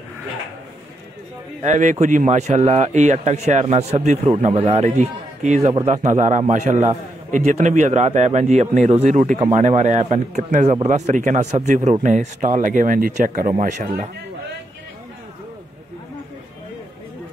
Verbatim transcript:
ए वेखो जी माशाल्लाह ये अटक शहर ना सब्जी फ्रूट ना बाजार है जी, की ज़बरदस्त नज़ारा माशाल्लाह। ये जितने भी हजरात ऐप हैं जी अपनी रोज़ी रोटी कमाने वाले ऐप हैं, कितने ज़बरदस्त तरीके ना सब्जी फ्रूट ने स्टॉल लगे हुए हैं जी, चेक करो माशाल्लाह।